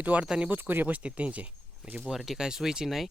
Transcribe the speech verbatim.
वाढताना बुचकुरी बसतात त्यांचे, म्हणजे बोराटी काय सोयीची नाही.